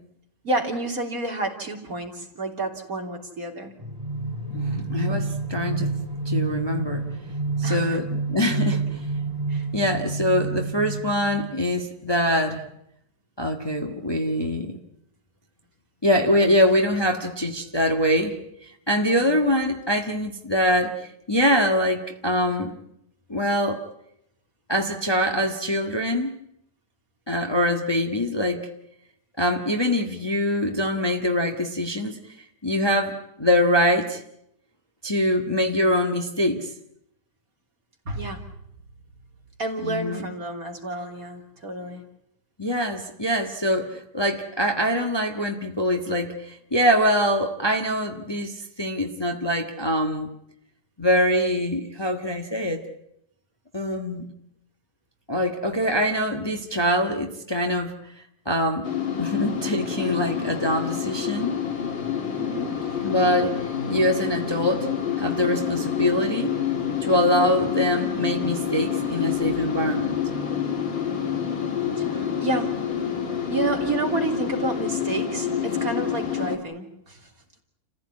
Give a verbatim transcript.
Yeah, and you said you had two points. Like that's one. What's the other? I was trying to to remember. So yeah, so the first one is that okay, we yeah, we yeah, we don't have to teach that way. And the other one I think it's that yeah, like um well, as a child as children uh, or as babies, like um, even if you don't make the right decisions, you have the right to make your own mistakes. Yeah, and learn from them as well. Yeah, totally. Yes, yes. So like I, I don't like when people it's like, yeah, well, I know this thing is not like um very how can I say it? Um like okay, I know this child it's kind of um taking like a dumb decision, but you as an adult have the responsibility to allow them make mistakes in a safe environment. Yeah, you know, you know what I think about mistakes? It's kind of like driving.